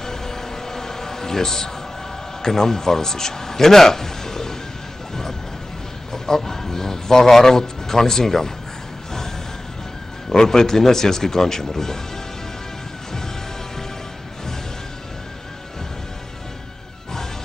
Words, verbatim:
Ես գնամ Վարոս հետ։ Գնա։ Վաղը առավոտ քանիսին գամ։ Որ պետք լինես, ես կկանչեմ Ռուբեն։